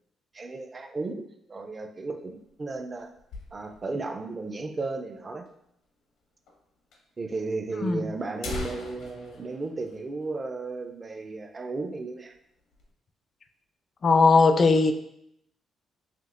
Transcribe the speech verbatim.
dạng như ăn uống, rồi, à, kiểu, cũng nên, a, à, khởi động rồi giãn cơ này nọ đó. Thì thì thì thì, à, Ừm. bà đang đang, ơ, đang muốn tìm hiểu, ơ, về ăn uống hay như nào? Ờ, thì